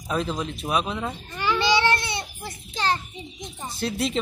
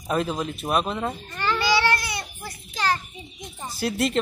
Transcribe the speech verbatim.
अभी तो बोली चूहा कूद रहा है। मेरा नहीं, उसका सिद्धि का। सिद्धि के